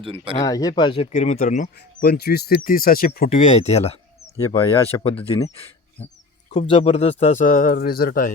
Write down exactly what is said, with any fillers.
हा हे पहा शेतकरी मित्रांनो, पंचवीस ते तीस असे फुटवे आहेत ह्याला. हे पहा या अशा पद्धतीने खूप जबरदस्त असा रिझल्ट आहे.